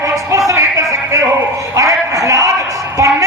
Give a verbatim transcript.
उसको शहीद कर सकते हो। अरे प्रहलाद बनने